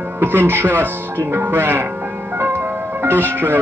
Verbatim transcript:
Within trust and craft, distro